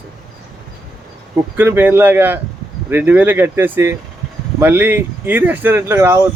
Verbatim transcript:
కుక్కుని పేరులాగా రెండు వేలు కట్టేసి మళ్ళీ ఈ రెస్టారెంట్లోకి రావద్దు.